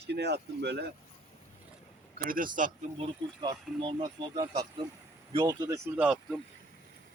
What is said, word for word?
Yine attım böyle. Karides taktım, burukul taktım, normal soldan taktım. Bir olta da şurada attım.